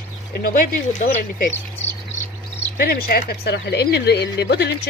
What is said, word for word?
المبادئ والدوره اللي فاتت، فانا مش عارفه بصراحه، لان البيض اللي انت